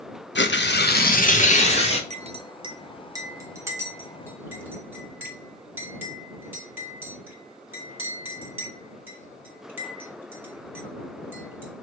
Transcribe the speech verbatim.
(no speech)